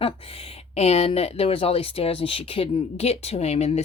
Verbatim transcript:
And there was all these stairs, and she couldn't get to him. And this